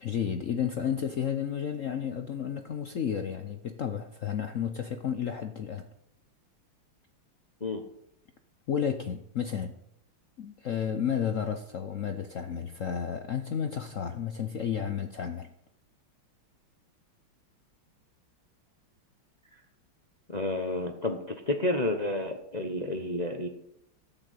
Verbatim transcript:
جيد. إذا فأنت في هذا المجال يعني أظن أنك مسير يعني بالطبع، فنحن متفقون إلى حد الآن. مم. ولكن مثلا آه، ماذا درست وماذا تعمل؟ فأنت من تختار مثلا في أي عمل تعمل؟ آه طب تفتكر آه ال ال